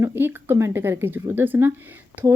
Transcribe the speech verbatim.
ਨੂੰ ਇੱਕ ਕਮੈਂਟ ਕਰਕੇ ਜ਼ਰੂਰ ਦੱਸਣਾ। ਥੋੜਾ